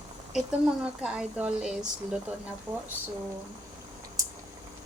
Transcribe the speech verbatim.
Ito mga ka-idol is luto na po. So,